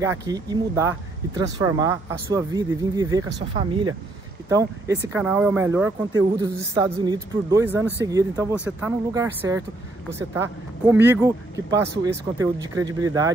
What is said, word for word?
chegar aqui e mudar e transformar a sua vida e vir viver com a sua família. Então, esse canal é o melhor conteúdo dos Estados Unidos por dois anos seguidos. Então, você está no lugar certo, você está comigo que passo esse conteúdo de credibilidade.